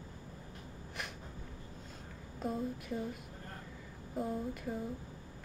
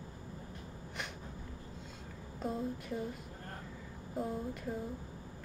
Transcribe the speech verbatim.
Go to, go to.